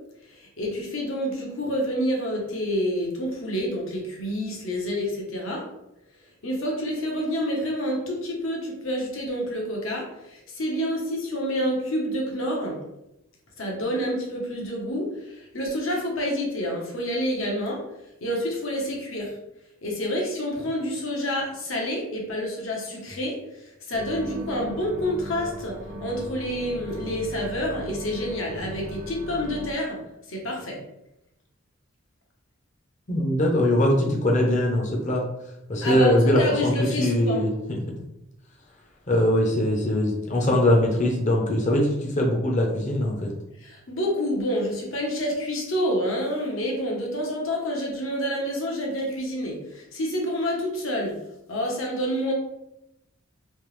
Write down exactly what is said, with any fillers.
Et tu fais donc du coup revenir euh, tes, ton poulet, donc les cuisses, les ailes, et cetera. Une fois que tu les fais revenir, mais vraiment un tout petit peu, tu peux ajouter donc le coca. C'est bien aussi si on met un cube de Knorr, ça donne un petit peu plus de goût. Le soja, il ne faut pas hésiter, il hein, faut y aller également. Et ensuite, il faut laisser cuire. Et c'est vrai que si on prend du soja salé et pas le soja sucré, ça donne du coup un bon contraste entre les, les saveurs et c'est génial. Avec des petites pommes de terre, c'est parfait. D'accord, je vois que tu te connais bien dans ce plat. Parce que, ah bon, vu la façon que tu... euh, oui, c'est, c'est... on sent de la maîtrise, donc ça veut dire que tu fais beaucoup de la cuisine en fait. Beaucoup, bon, je ne suis pas une chef cuistot, hein, mais bon, de temps en temps, quand j'ai du monde à la maison, j'aime bien cuisiner. Si c'est pour moi toute seule, oh, ça me donne moins.